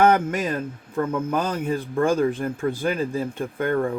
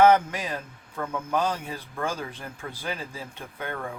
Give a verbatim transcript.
five men from among his brothers and presented them to Pharaoh.